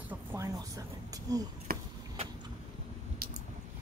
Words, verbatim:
The final seventeen.